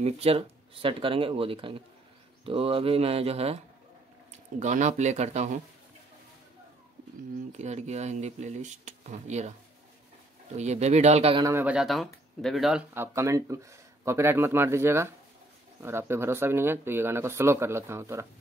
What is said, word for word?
Mixture set करेंगे वो दिखाएंगे। तो अभी मैं जो है गाना प्ले करता हूँ। किधर गया हिंदी प्लेलिस्ट, हाँ ये रहा। तो ये बेबी डॉल का गाना मैं बजाता हूँ। बेबी डॉल, आप कमेंट कॉपीराइट मत मार दीजिएगा, और आप पे भरोसा भी नहीं है तो ये गाना को स्लो कर लेता हूँ थोड़ा।